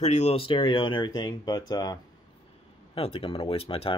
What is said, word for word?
pretty little stereo and everything, but uh, I don't think I'm going to waste my time